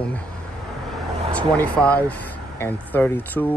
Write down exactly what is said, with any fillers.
twenty-five and thirty-two.